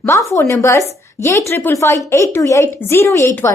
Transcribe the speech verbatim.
మా phone numbers eight five five eight two eight zero eight one.